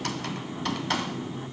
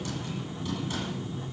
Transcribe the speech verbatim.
(no speech)